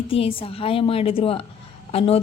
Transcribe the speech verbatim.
ರೀತಿ ಸಹಾಯ ಮಾಡಿದ್ರು ಅನ್ನೋದು